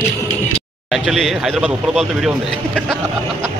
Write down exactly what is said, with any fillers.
Actually Hyderabad ఉప్పలపాలతో video ఉంది.